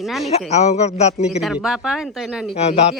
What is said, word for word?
ના નીકળે. આવો કર દાંત નીકળી ગયા. તાર બાપ આવે ને તો ના નીકળે. દાંત